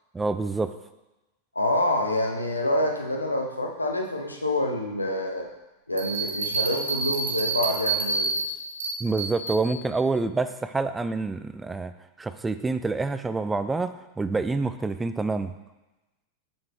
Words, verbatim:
اه بالظبط. اه يعني رأيك ان انا لو اتفرجت عليه فمش هو ال يعني م- مش هلاقيهم كلهم زي بعض يعني من وجهة نظري. بالظبط، هو ممكن اول بس حلقة من آه، شخصيتين تلاقيها شبه بعضها والباقيين مختلفين تماما.